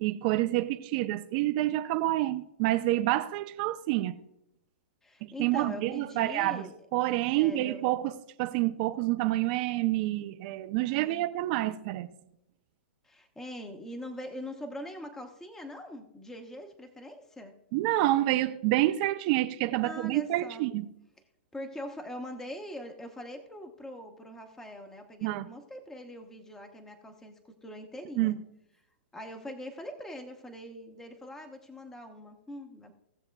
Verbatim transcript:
e cores repetidas. E daí já acabou aí. Mas veio bastante calcinha. É que tem Então, eu modelos variados. pedi, Porém, é, veio eu poucos, tipo assim, poucos no tamanho M. é, no G veio até mais, parece. Hein, e não, ve- e não sobrou nenhuma calcinha, não? De G G de preferência? Não, veio bem certinho. A etiqueta bateu bem Olha só. certinho. Porque eu, fa- eu mandei, eu, eu falei pro, pro, pro Rafael, né? Eu peguei, Ah, mostrei pra ele o vídeo lá que a minha calcinha descosturou inteirinha. hum. Aí eu peguei e falei pra ele, eu falei, daí ele falou, ah, eu vou te mandar uma. Hum,